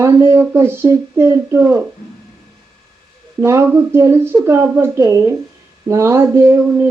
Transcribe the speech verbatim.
ఆయన యొక్క శక్తి ఏంటో నాకు తెలుసు కాబట్టి నా దేవుని